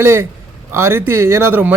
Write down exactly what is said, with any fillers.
ಹೇಳಿ ಆ ರೀತಿ ಏನಾದರೂ